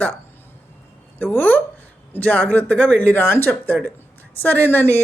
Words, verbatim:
చెప్తా, నువ్వు జాగ్రత్తగా వెళ్ళిరా అని చెప్తాడు. సరేనని